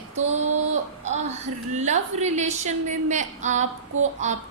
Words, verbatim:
तो love relation में मैं आपको आप